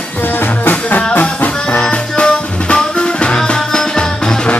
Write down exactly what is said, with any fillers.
(no speech)